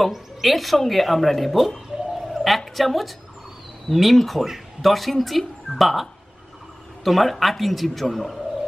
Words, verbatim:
এর সঙ্গে আমরা নেব এক চামচ নিমখোল, দশ ইঞ্চি বা তোমার আট ইঞ্চির জন্য।